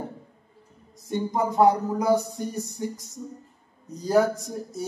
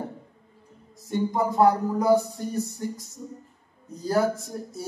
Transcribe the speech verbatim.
simple formula C six H